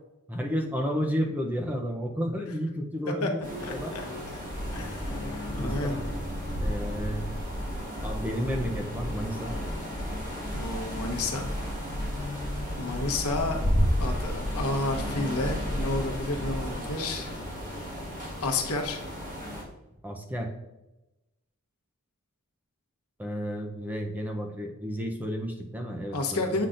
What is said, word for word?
Herkes analoji yapıyordu yani adam. O kadar iyi kötü bir oyuncu falan. ee, abi benim memleket bak Manisa. O Manisa. Manisa A harfiyle ne olabilir ne olabilir? Asker. Asker. Ee, ve gene bak Rize'yi söylemiştik değil mi? Evet, asker demek